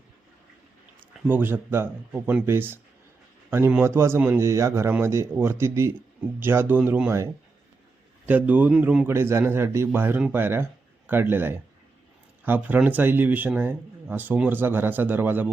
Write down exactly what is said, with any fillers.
बघू शकता open space. आणि महत्त्वाचं म्हणजे या घरामध्ये वरती दी ज्या दोन रूम आहे त्या दोन रूमकडे जाण्यासाठी बाहेरून पायऱ्या काढलेल्या आहे. हा फ्रंटचा इलिव्हेशन आहे. हा समोरचा घराचा दरवाजा